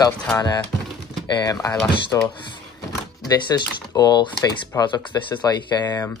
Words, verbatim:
self-tanner, um, eyelash stuff. This is all face products. This is like um,